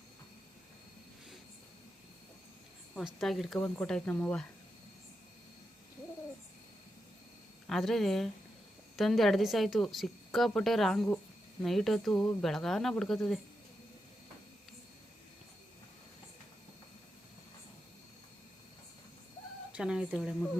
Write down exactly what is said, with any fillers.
ಹೊಸ್ದಾಗಿ ಹಿಡ್ಕೊಬಂದು ಕೊಟ್ಟಾಯ್ತು ನಮ್ಮವ್ವ. ಆದರೆ ತಂದು ಎರಡು ದಿವಸ ಆಯಿತು, ಸಿಕ್ಕಾಪಟ್ಟೆ ರಾಂಗು. ನೈಟ್ ಹೊತ್ತು ಬೆಳಗಾನ ಬಿಡ್ಕೋತದೆ. ಚೆನ್ನಾಗೈತೆ ಒಳ್ಳೆ ಮುದ್ದು.